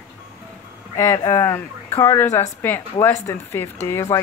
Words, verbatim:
At um, Carter's, I spent less than fifty. It was like